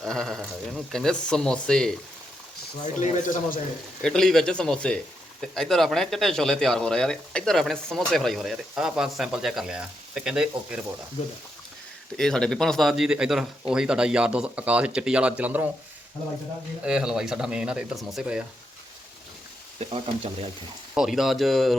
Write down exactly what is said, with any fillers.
ਇਹਨੂੰ ਕਹਿੰਦੇ ਸਮੋਸੇ ਇਟਲੀ ਵਿੱਚ ਸਮੋਸੇ ਇਟਲੀ ਵਿੱਚ ਸਮੋਸੇ ਤੇ ਇੱਧਰ ਆਪਣੇ ਚਿੱਟੇ ਛੋਲੇ ਤਿਆਰ ਹੋ ਰਹੇ ਆ ਤੇ ਇੱਧਰ ਆਪਣੇ ਸਮੋਸੇ ਫਰਾਈ ਹੋ ਰਹੇ ਆ ਤੇ ਆਹ ਆਪਾਂ ਸੈਂਪਲ ਚੈੱਕ ਕਰ ਲਿਆ ਤੇ ਕਹਿੰਦੇ ਓਕੇ ਰਿਪੋਰਟ ਆ ਤੇ ਇਹ ਸਾਡੇ ਵਿਪਨ ਉਸਤਾਦ ਜੀ ਤੇ ਇੱਧਰ ਉਹੀ ਤੁਹਾਡਾ ਯਾਰ ਦੋਸਤ ਆਕਾਸ਼ ਚਿੱਟੀ ਵਾਲਾ ਜਲੰਧਰੋਂ ਇਹ ਹਲਵਾਈ ਸਾਡਾ ਮੇਨ ਆ ਤੇ ਇੱਧਰ ਸਮੋਸੇ ਪਏ ਆ ਤੇ ਆਹ ਕੰਮ ਚੱਲ ਰਿਹਾ ਇੱਥੇ ਹੌਰੀ ਦਾ ਅੱਜ